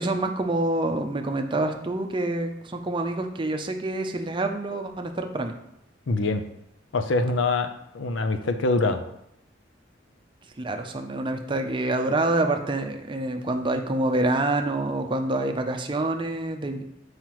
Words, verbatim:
son más como me comentabas tú, que son como amigos que yo sé que si les hablo van a estar para mí. Bien. O sea, es una, una amistad que ha durado. Claro, son una amistad que ha durado, y aparte eh, cuando hay como verano o cuando hay vacaciones, de